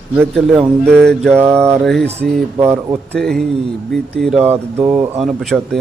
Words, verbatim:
ਵਿੱਚ ਲਿਆਉਂਦੇ ਜਾ ਰਹੀ ਸੀ, ਪਰ ਉੱਥੇ ਹੀ ਬੀਤੀ ਰਾਤ ਦੋ ਅਣਪਛਾਤੇ